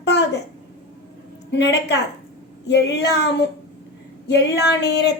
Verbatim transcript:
தப்பாக நடக்காது. எல்லாமும் எல்லா நேரத்திலும்